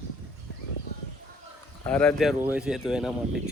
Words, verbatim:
આરાધ્યા રોવે છે તો એના માટે